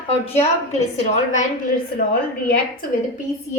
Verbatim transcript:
or geoglycerol, Van glycerol reacts with P C